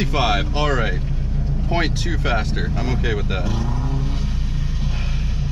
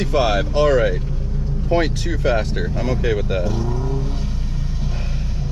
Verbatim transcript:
All right, point two faster. I'm okay with that.